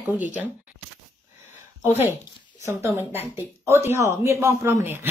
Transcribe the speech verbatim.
cô gì chẳng ok xong tôi mình đạn tịch ô tí hò miết bong pro này